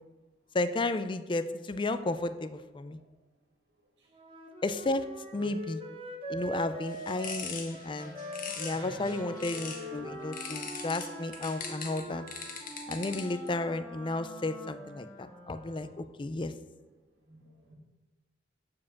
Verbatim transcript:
So I can't really get it to be uncomfortable for me. Except maybe, you know, I've been eyeing him and you know, I've actually wanted him to, you know, to, to ask me out and all that. And maybe later on he now said something like that. I'll be like, okay, yes.